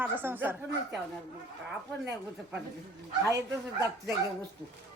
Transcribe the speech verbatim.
माझा संसार आपण नाही गुजपात हा येतो सुद्धा तुझ्या वस्तू